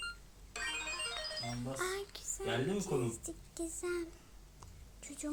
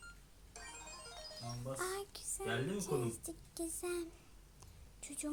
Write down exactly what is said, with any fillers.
Tamam bas. Ay güzel. Geldi mi konum? Gizem. Çocuğum